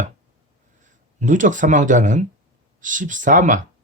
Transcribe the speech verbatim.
누적 사망자는 십사만